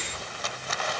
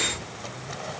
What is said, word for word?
(no speech)